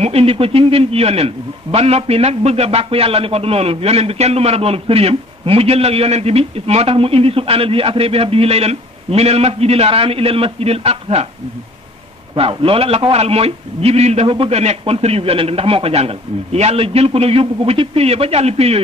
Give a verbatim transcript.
mu indi ko ci ngeen ji yonen ba noppi nag bëgg a bàkku yàlla ni ko du noonu yonen bi kenn du mën a doon sëriñam mu jël nag yonent bi moo tax mu indi subhaanallazi asra bi abdihi laylan minal masjidil haraami ilal masjidil aqsa waaw loola la ko waral mooy jibril dafa bëgg a nekk kon sëriñu yonent ndax moo ko jàngal yàlla jël ko nag yóbbu ko ba ci péye ba jàll péye